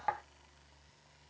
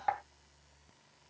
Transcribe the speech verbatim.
(no speech)